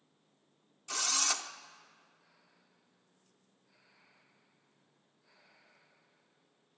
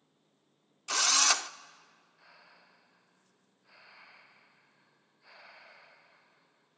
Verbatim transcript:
(no speech)